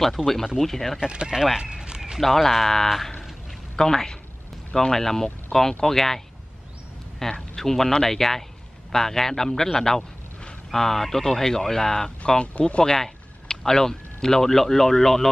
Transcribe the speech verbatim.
là thú vị mà tôi muốn chia sẻ với tất cả các bạn. Đó là con này. Con này là một con có gai, à, xung quanh nó đầy gai và gai đâm rất là đau. À, chỗ tôi hay gọi là con cú có gai. Alo, lô lô lô lô lô